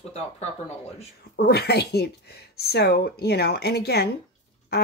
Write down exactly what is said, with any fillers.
without proper knowledge. Right. So, you know, and again,